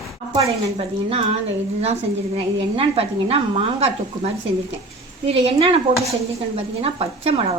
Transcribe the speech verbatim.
சாப்பாடு என்னென்னு பார்த்தீங்கன்னா அந்த இதுதான் செஞ்சுருக்கிறேன். இது என்னன்னு பார்த்தீங்கன்னா மாங்காய் தொக்கு மாதிரி செஞ்சுருக்கேன். இதில் என்னென்ன போட்டு செஞ்சுருக்கேன்னு பார்த்தீங்கன்னா பச்சை மிளகா